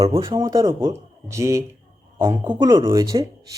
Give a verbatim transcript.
সর্বসমতার ওপর যে অঙ্কগুলো রয়েছে